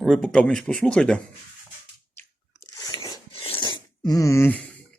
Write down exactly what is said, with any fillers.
Ви поки вниз послухайте. М-м-м.